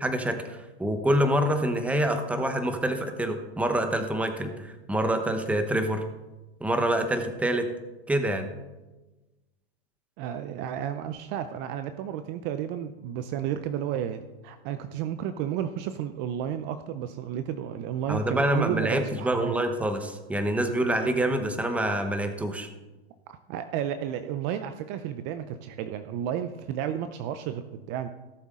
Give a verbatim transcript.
حاجة شكل. وكل مرة في النهاية أختار واحد مختلف أقتله، مرة قتلت مايكل، مرة قتلت تريفور، ومرة بقى قتلت التالت كده يعني. آه، يعني انا مش عارف، انا انا لعبتها مرتين تقريبا، بس يعني غير كده اللي هو ايه، انا كنت شو- ممكن كنت ممكن اخش في الاونلاين اكتر، بس لقيت الأو- الاونلاين أهو ده بقى، أنا ما ما كمود لعبتش بقى سبحان الله. أونلاين خالص يعني، الناس بيقول عليه جامد بس أنا ما ما لعبتوش. آه، ال- ال- الاونلاين على فكره في البدايه ما كانش حلو، يعني الاونلاين في اللعبه دي ما اتشهرش غير قدام.